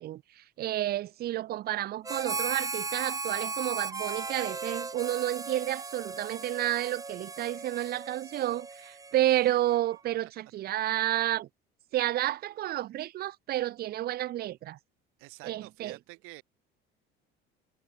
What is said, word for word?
marketing. Eh, si lo comparamos con otros artistas actuales como Bad Bunny, que a veces uno no entiende absolutamente nada de lo que él está diciendo en la canción, pero, pero Shakira se adapta con los ritmos, pero tiene buenas letras. Exacto, Este, fíjate que